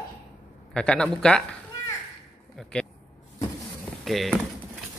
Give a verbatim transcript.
Kakak nak buka? Okey. Okey.